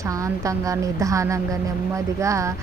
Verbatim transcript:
శాంతంగా నిదానంగా నెమ్మదిగా